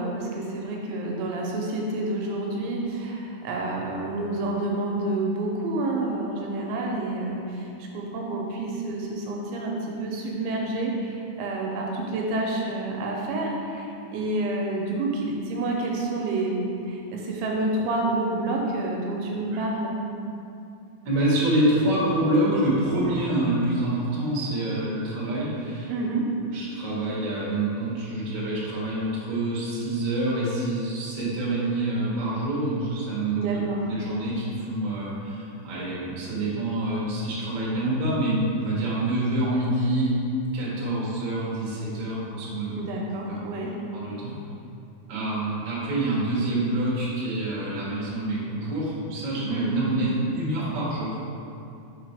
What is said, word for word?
Parce que c'est vrai que dans la société d'aujourd'hui, heu, on nous en demande, heu, beaucoup, hein, heu, en général et heu, je comprends qu'on puisse, heu, se sentir un petit peu submergé, heu, par toutes les tâches, heu, à faire et heu, du coup, qui dis-moi quels sont les ces fameux trois gros blocs, heu, dont tu me parles? Et bah, sur les trois gros blocs, le premier hein, le plus important, c'est, heu, le travail. Mmh mh. Je travaille à mon compte, je dirais, je travaille entre six heures et six-sept heures et demie, heu, par jour, donc ça me fait D'accord, des ouais. journées qui font, heu, allez, bon, ça dépend, heu, si je travaille bien ou pas, mais on va dire neuf heures midi-quatorze heures-dix-sept heures grosso modo, D'accord, heu, la ouais. plupart du temps. Hem, après il y a un deuxième bloc qui est, heu, la révision de mes concours, où ça j'aimerais Mmh mh. bien me mettre une heure par jour.